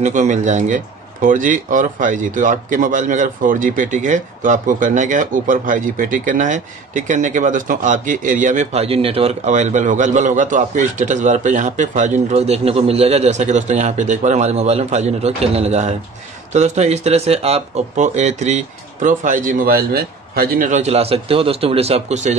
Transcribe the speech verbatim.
को मिल जाएंगे four G और फाइव जी। तो आपके मोबाइल में अगर फोर जी पे टिक है तो आपको करना क्या है, ऊपर फाइव जी पे टिक करना है। टिक करने के बाद दोस्तों आपकी एरिया में फाइव जी नेटवर्क अवेलेबल होगा अवेलेबल होगा तो आपके स्टेटस बार पे यहाँ पे फाइव जी नेटवर्क देखने को मिल जाएगा। जैसा कि दोस्तों यहाँ पे देख पा रहे हैं हमारे मोबाइल में फाइव जी नेटवर्क चलने लगा है। तो दोस्तों इस तरह से आप Oppo A three pro five G mobile में फाइव जी नेटवर्क चला सकते हो। दोस्तों वीडियो से आपको